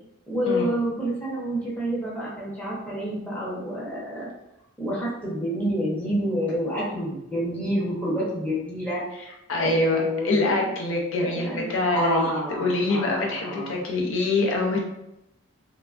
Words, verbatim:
و إمم. وكل سنة وأنتِ طيبة بقى، فأنتِ عارفة العيد بقى و وحاجته الجميلة دي و وأكله الجميل وخروجاته الجميلة أيوه، آآ الأكل الجميل بتاع العيد، آه، قولي لي بقى آه، بتحبي آه. تاكلي إيه أو بت